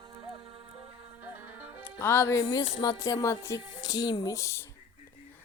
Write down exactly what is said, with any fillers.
Abimiz matematikçiymiş.